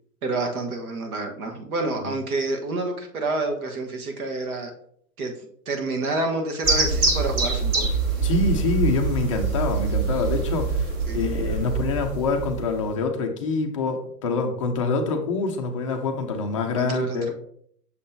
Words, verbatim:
Era bastante bueno, la verdad. Bueno, Sí. aunque uno lo que esperaba de educación física era que termináramos de hacer los ejercicios para jugar fútbol. Sí, sí, yo me encantaba, me encantaba. De hecho, Sí. eh, nos ponían a jugar contra los de otro equipo, perdón, contra los de otro curso, nos ponían a jugar contra los más Contra el grandes. otro.